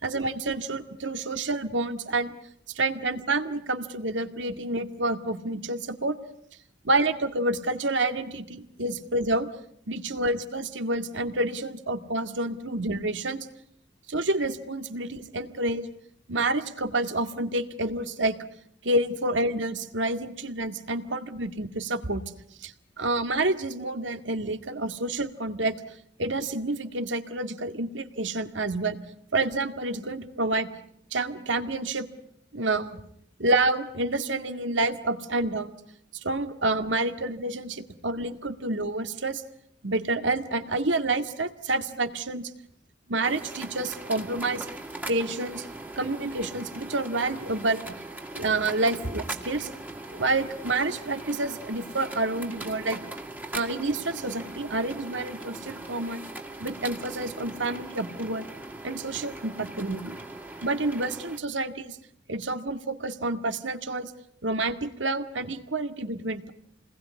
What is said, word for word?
As I mentioned, sho- through social bonds and strength and family comes together, creating network of mutual support. While I talk about cultural identity is preserved, rituals, festivals, and traditions are passed on through generations. Social responsibilities encourage marriage couples often take roles like caring for elders, raising children, and contributing to supports. Uh, marriage is more than a legal or social contract. It has significant psychological implication as well. For example, it's going to provide cham- championship, uh, love, understanding in life ups and downs. Strong uh, marital relationships are linked to lower stress, better health, and higher lifestyle satisfactions. Marriage teaches compromise, patience, communications, which are valuable uh, life skills. Like marriage practices differ around the world. Like uh, in Eastern society, arranged marriage was still common, with emphasis on family approval and social compatibility. But in Western societies, it's often focused on personal choice, romantic love, and equality between